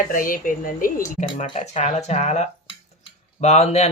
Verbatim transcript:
Dry అయిపోయిందండి. ఇది అన్నమాట చాలా చాలా బాగుంది.